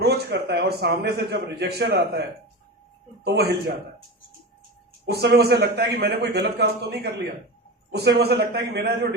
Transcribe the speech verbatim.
Approach करता है और सामने से जब रिजेक्शन आता है तो वो हिल जाता है। उस समय उसे लगता है कि मैंने कोई गलत काम तो नहीं कर लिया, उस समय उसे लगता है कि मेरा जो